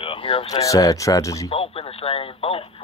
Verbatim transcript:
You know what I'm saying? Sad tragedy. We both in the same boat.